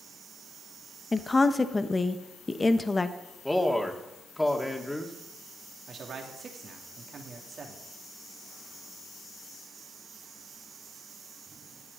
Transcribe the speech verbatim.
And consequently, the intellect... Four. Called Andrews. I shall rise at six now and come here at seven.